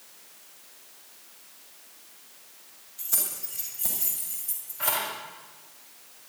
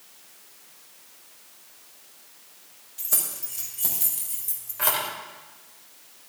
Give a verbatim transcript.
(no speech)